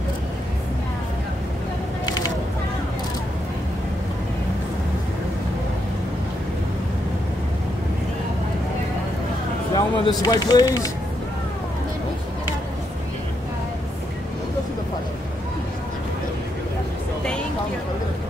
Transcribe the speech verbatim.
Gentlemen, this way, please. Thank you.